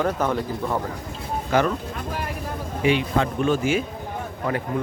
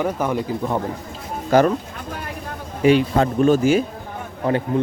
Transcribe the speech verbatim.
করেন তাহলে কিন্তু হবে না, কারণ এই কাঠগুলো দিয়ে অনেক মূল্য